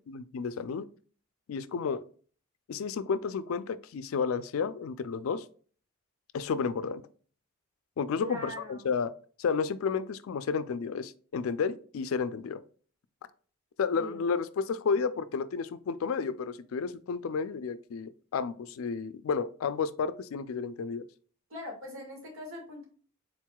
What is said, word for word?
¿Me entiendes a mí? Y es como ese cincuenta cincuenta que se balancea entre los dos es súper importante. O incluso con personas, o Claro. sea, o sea, no simplemente es como ser entendido, es entender y ser entendido. O sea, la, la respuesta es jodida porque no tienes un punto medio, pero si tuvieras el punto medio diría que ambos, eh, bueno, ambas partes tienen que ser entendidas. Claro, pues en este caso el punto.